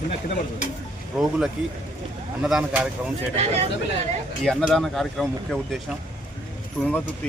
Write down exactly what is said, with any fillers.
రోగులకి అన్నదాన కార్యక్రమం చేయడం జరుగుతుంది. ఈ అన్నదాన కార్యక్రమం ముఖ్య ఉద్దేశం తుంగతుర్తి